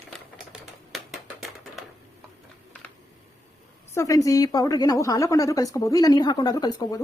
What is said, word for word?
So friends, ಈ ಪೌಡರ್ಗೆ ನಾವು ಹಾಲು ಹಾಕೊಂಡಾದ್ರೂ ಕಲಿಸ್ಕೋಬಹುದು, ಇಲ್ಲ ನೀರು ಹಾಕೊಂಡಾದ್ರೂ ಕಲಿಸ್ಕೋಬಹುದು.